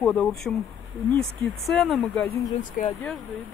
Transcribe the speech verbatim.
В общем, низкие цены, магазин женской одежды.